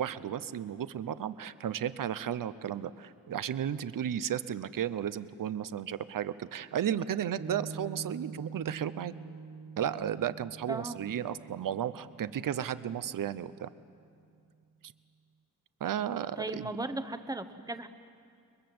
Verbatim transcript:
وحده بس اللي موجود في المطعم، فمش هينفع يدخّلنا والكلام ده، عشان اللي أنتِ بتقولي سياسة المكان ولازم تكون مثلًا شارب حاجة وكده. قال لي المكان اللي هناك ده أصحابه مصريين، فممكن يدخّلوكم عادي. فلأ، ده كان صحابه آه. مصريين أصلًا معظمهم، وكان في كذا حد مصري يعني وبتاع. ف طيب ما برضه حتى لو في كذا